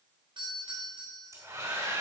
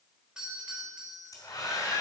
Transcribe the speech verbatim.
(no speech)